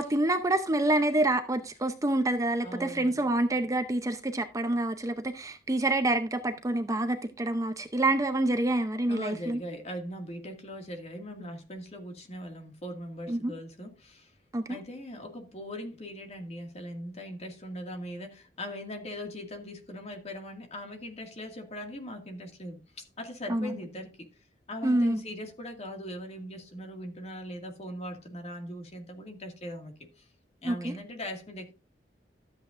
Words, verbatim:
తిన్నా కూడా స్మెల్ అనేది రా వచ్చి వస్తూ ఉంటది కదా! లేకపోతే అవును. ఫ్రెండ్స్ వాంటెడ్‌గా టీచర్స్‌కి చెప్పడం గావచ్చు, లేకపోతే టీచరే డైరెక్ట్‌గా పట్టుకొని బాగా తిట్టడం గావచ్చు. ఇలాంటివేమన్నా జరిగాయా మరి నీ ఆ! లైఫ్‌లో? జరిగాయి. అది నా బీటెక్‌లో జరిగాయి. మేము లాస్ట్ బెంచ్‌లో కూర్చునేవాళ్ళం నాలుగు మెంబర్స్ హుహు. గర్ల్స్. ఓకే. అయితే ఒక బోరింగ్ పీరియడ్ అండి. అసలెంత ఇంట్రెస్ట్ ఉండదు ఆమె ఏదో ఆమేందంటే ఏదో జీతం తీసుకున్నాం, వెళ్ళిపోయాం అని ఆమెకి ఇంట్రెస్ట్ లేదు చెప్పడానికి, మాకు ఇంట్రెస్ట్ లేదు. అట్లా సరిపోయింది అవును. ఇద్దరికి. ఆమె అంత హ్మ్. సీరియస్ కూడా కాదు. ఎవరేం చేస్తున్నారు, వింటున్నారా లేదా, ఫోన్ వాడుతున్నారా అని చూసేంత కూడా ఇంట్రెస్ట్ లేదు ఆమెకి. ఓకే. ఆమేందంటే డాష్ మీద